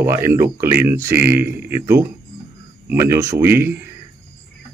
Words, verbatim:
bahwa induk kelinci itu menyusui